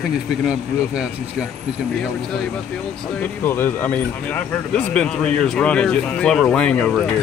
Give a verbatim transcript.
I think he's picking up real fast. He's got, he's going to be helpful. Tell you about the old stadium? How difficult is it? I mean, I mean I've heard this has been three years running, getting Clever Lang over here.